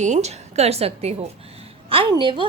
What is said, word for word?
Change कर सकते हो। I never